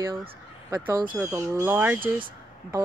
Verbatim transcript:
but those were the largest